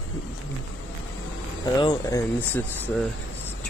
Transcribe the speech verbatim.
Hello, and this is the